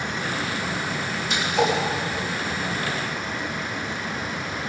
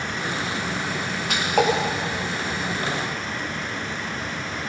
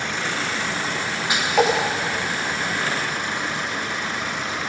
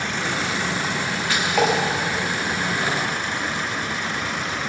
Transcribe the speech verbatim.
(no speech)